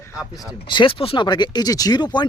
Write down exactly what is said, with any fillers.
শেষ প্রশ্ন আপনাকে, এই যে জিরো পয়েন্ট